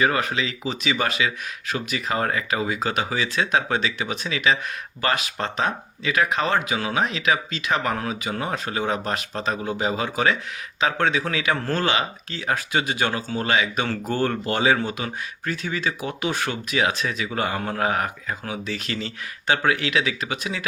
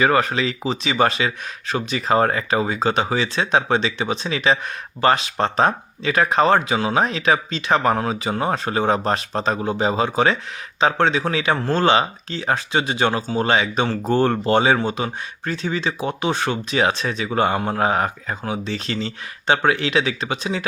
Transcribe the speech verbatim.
এরও আসলে এই কচি বাঁশের সবজি খাওয়ার একটা অভিজ্ঞতা হয়েছে। তারপরে দেখতে পাচ্ছেন এটা বাঁশ পাতা, এটা খাওয়ার জন্য না, এটা পিঠা বানানোর জন্য আসলে ওরা বাঁশ পাতাগুলো ব্যবহার করে। তারপরে দেখুন এটা মূলা, কি আশ্চর্যজনক মূলা, একদম গোল বলের মতন। পৃথিবীতে কত সবজি আছে যেগুলো আমরা এখনো দেখিনি। তারপরে এইটা দেখতে পাচ্ছেন, এটা